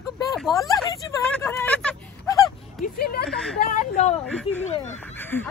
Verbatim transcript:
भल इसीलिए तुम बैन लो इसीलिए।